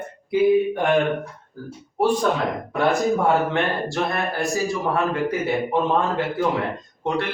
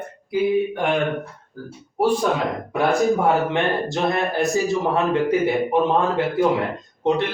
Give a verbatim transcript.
कि अ, उस समय प्राचीन भारत में जो है ऐसे जो महान व्यक्ति थे और महान व्यक्तियों में होटल